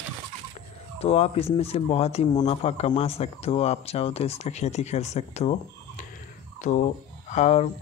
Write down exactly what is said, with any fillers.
तो आप इसमें से बहुत ही मुनाफा कमा सकते हो। आप चाहो तो इसका खेती कर सकते हो। तो और